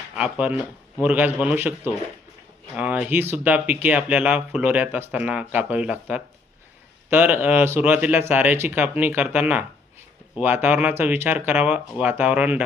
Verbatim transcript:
आपण मुरघास बनवू शकतो। ही सुद्धा पिके आपल्याला फुलोऱ्यात असताना कापावी लागतात। तर सुरुवातीला चाऱ्याची कापणी करताना वातावरणाचा विचार करावा। वातावरण